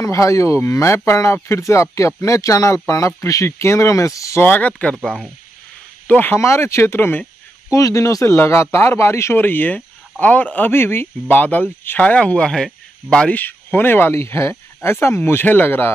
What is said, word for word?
भाइयों, मैं प्रणव फिर से आपके अपने चैनल प्रणव कृषि केंद्र में स्वागत करता हूं। तो हमारे क्षेत्र में कुछ दिनों से लगातार बारिश हो रही है और अभी भी बादल छाया हुआ है, बारिश होने वाली है ऐसा मुझे लग रहा है।